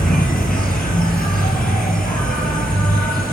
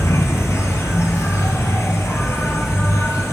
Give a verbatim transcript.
(no speech)